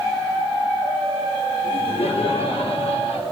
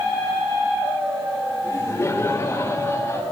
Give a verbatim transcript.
(no speech)